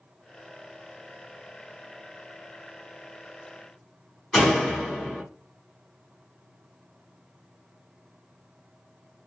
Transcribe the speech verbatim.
(no speech)